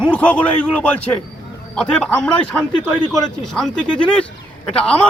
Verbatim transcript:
মূর্খগুলো এইগুলো বলছে। অতএব আমরাই শান্তি তৈরি করেছি। শান্তি কি জিনিস এটা আমার